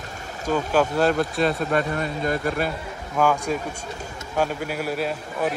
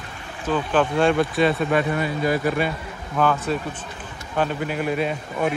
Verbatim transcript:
तो काफ़ी सारे बच्चे ऐसे बैठे हुए एंजॉय कर रहे हैं, वहाँ से कुछ खाने पीने के ले रहे हैं। और